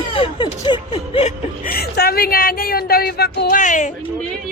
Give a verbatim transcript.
Sabi nga niya yun daw ipakuha eh. Hindi.